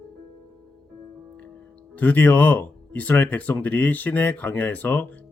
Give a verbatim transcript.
드디어 이스라엘 백성들이 시내 광야에서